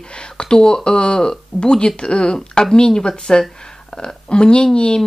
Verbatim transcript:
кто будет обмениваться мнениями,